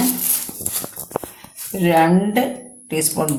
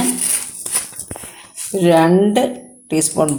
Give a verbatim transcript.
രണ്ട് ടീസ്പൂൺ